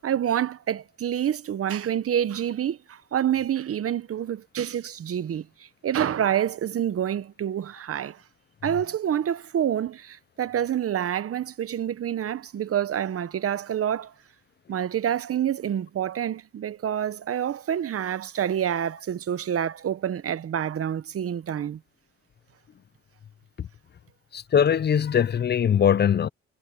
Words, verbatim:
I want at least one hundred twenty-eight G B or maybe even two hundred fifty-six G B if the price isn't going too high. I also want a phone that doesn't lag when switching between apps because I multitask a lot. Multitasking is important because I often have study apps and social apps open at the background same time. Storage is definitely important now.